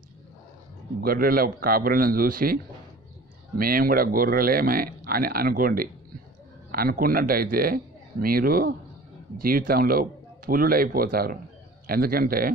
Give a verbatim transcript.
గొర్రెల కాపురులను చూసి మేము కూడా గొర్రెలేమే అని అనుకోండి. అనుకున్నట్టయితే మీరు జీవితంలో పులులైపోతారు. ఎందుకంటే